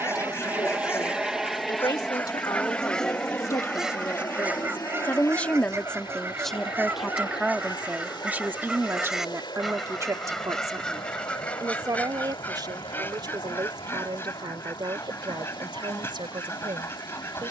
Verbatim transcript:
Bracing to Ollie Harvey, spokesperson of the Phillies, suddenly she remembered something she had heard Captain Carlton say when she was eating luncheon on that unlucky trip to Fort Sumter. In the center lay a cushion on which was a lace pattern defined by delicate threads and tiny circles of pins.